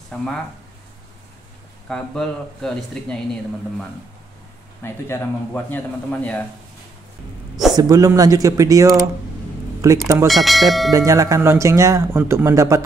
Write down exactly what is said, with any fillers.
sama kabel ke listriknya ini teman-teman. Nah itu cara membuatnya teman-teman ya. Sebelum lanjut ke video, klik tombol subscribe dan nyalakan loncengnya untuk mendapat